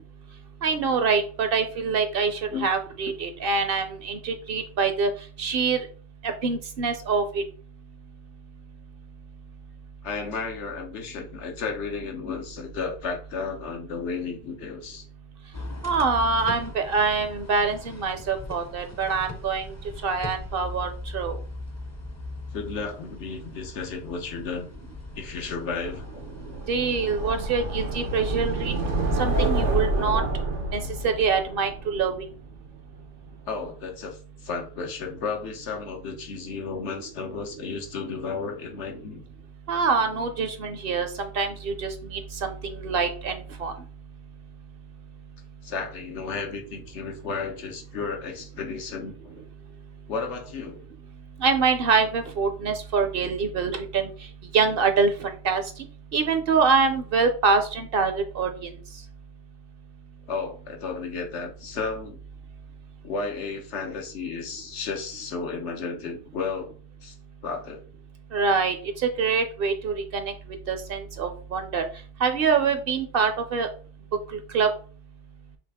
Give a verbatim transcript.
I know, right? But I feel like I should have read it, and I'm intrigued by the sheer epicness of it. I admire your ambition. I tried reading it once and got back down on the wailing details. Ah, I'm ba- I'm embarrassing myself for that, but I'm going to try and power through. Good luck with me discussing what you're done if you survive. Deal. What's your guilty pleasure read? Something you would not necessarily admit to loving. Oh, that's a fun question. Probably some of the cheesy romance novels I used to devour in my youth. Ah, no judgment here. Sometimes you just need something light and fun. Exactly, no heavy thinking required, just pure explanation. What about you? I might have a fondness for really well written young adult fantasy, even though I am well past in target audience. Oh, I totally get that. Some Y A fantasy is just so imaginative. Well, plotted. Right, it's a great way to reconnect with the sense of wonder. Have you ever been part of a book club?